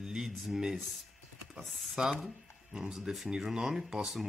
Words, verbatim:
Leads mês passado. Vamos definir o nome. Posso